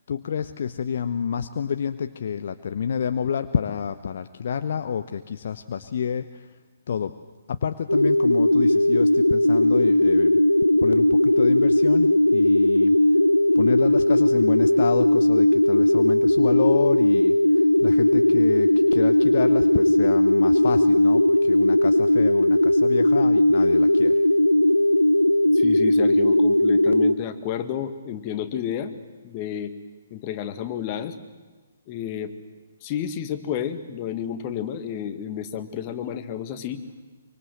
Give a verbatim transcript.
¿Tú crees que sería más conveniente que la termine de amoblar para, para alquilarla o que quizás vacíe todo? Aparte también, como tú dices, yo estoy pensando en eh, poner un poquito de inversión y poner las casas en buen estado, cosa de que tal vez aumente su valor y la gente que, que quiera alquilarlas pues sea más fácil, ¿no? Porque una casa fea o una casa vieja y nadie la quiere. Sí, sí, Sergio, completamente de acuerdo. Entiendo tu idea de entregarlas amobladas. Eh, sí, sí se puede, no hay ningún problema. Eh, en esta empresa lo manejamos así.